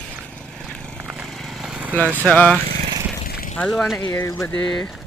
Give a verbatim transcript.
plus હાલવા નહીં એવી બધી